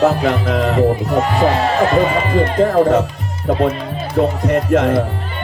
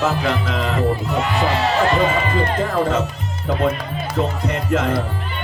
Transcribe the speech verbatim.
บ้านยางนาโดนครับฝั่งอำเภอทับเทียนแก้วนะครับตำบลดงแคนใหญ่